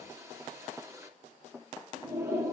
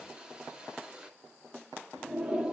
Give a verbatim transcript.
(no speech)